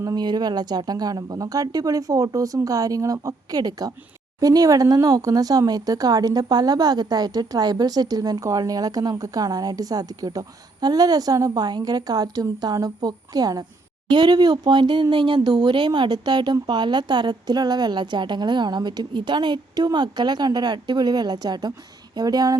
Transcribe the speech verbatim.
ഈ ഒരു വെള്ളച്ചാട്ടം കാണുമ്പോൾ നമുക്ക് അടിപൊളി ഫോട്ടോസും കാര്യങ്ങളും ഒക്കെ എടുക്കാം. പിന്നെ ഇവിടെ നിന്ന് നോക്കുന്ന സമയത്ത് കാടിൻ്റെ പല ഭാഗത്തായിട്ട് ട്രൈബൽ സെറ്റിൽമെൻറ്റ് കോളനികളൊക്കെ നമുക്ക് കാണാനായിട്ട് സാധിക്കും കേട്ടോ. നല്ല രസമാണ്, ഭയങ്കര കാറ്റും തണുപ്പും ഒക്കെയാണ്. ഈ ഒരു വ്യൂ പോയിന്റിൽ നിന്ന് കഴിഞ്ഞാൽ ദൂരെയും അടുത്തായിട്ടും പല തരത്തിലുള്ള വെള്ളച്ചാട്ടങ്ങൾ കാണാൻ പറ്റും. ഇതാണ് ഏറ്റവും അകലെ കണ്ട ഒരു അടിപൊളി വെള്ളച്ചാട്ടം. എവിടെയാണ്